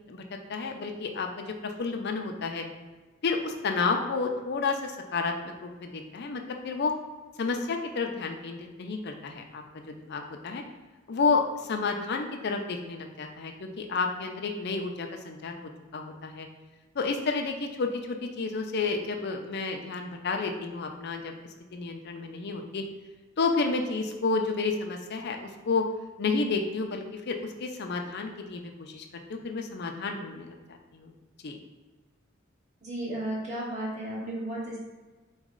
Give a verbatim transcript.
भटकता है, बल्कि आपका जो प्रफुल्ल मन होता है, फिर उस तनाव को थोड़ा-सा सकारात्मक रूप में देखता है। मतलब फिर वो समस्या की तरफ ध्यान केंद्रित नहीं करता है, आपका जो दिमाग होता है, वो समाधान की तरफ देखने लग जाता है, क्योंकि आपके अंदर एक नई ऊर्जा का संचार हो चुका होता है। तो इस तरह देखिए छोटी-छोटी चीज़ों से जब मैं ध्यान भटा लेती हूँ अपना, जब स्थिति नियंत्रण में नहीं होती, तो फिर मैं चीज़ को, जो मेरी समस्या है उसको नहीं देखती हूँ, बल्कि फिर उसके समाधान के लिए मैं कोशिश करती हूँ, फिर मैं समाधान ढूँढने लग जाती हूँ। जी। जी अ, क्या बात है! आपने बहुत